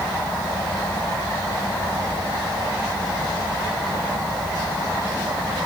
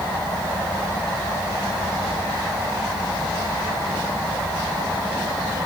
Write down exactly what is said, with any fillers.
(no speech)